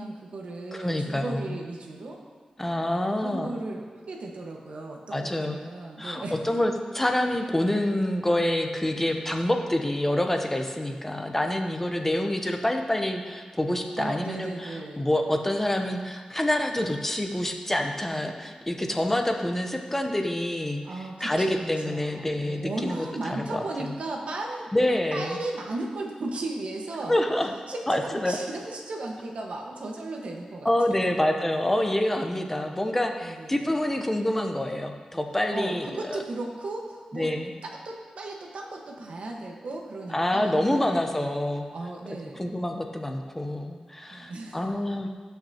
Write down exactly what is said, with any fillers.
그거를 그러니까요. 귀걸이 위주로 그런 아. 거를 하게 되더라고요 어떤 맞아요. 거는. 네. 어떤 걸 사람이 보는 거에 그게 방법들이 여러 가지가 있으니까 '나는 이거를 내용 위주로 빨리빨리 보고 싶다.' 어 아니면은 네네. 뭐 어떤 사람은 '하나라도 놓치고 싶지 않다.' 이렇게 저마다 보는 습관들이 아 그쵸, 다르기 때문에 그쵸. 네 느끼는 워낙 것도 다른 것 많다 같아요. 보니까 빨 네. 빨리 많은 걸 보기 위해서 심지어 맞아요. 지나치게 않기가 막 저절로 되는 것 어 네 같아요. 맞아요. 어 이해가 갑니다. 뭔가 네. 뒷부분이 궁금한 거예요. 더 어 빨리 어 그것도 그렇고 뭐 네. 딱 또 빨리 또 딴 것도 봐야 되고 아 그러니까 너무 많아서 어 그 네. 궁금한 것도 많고. 아.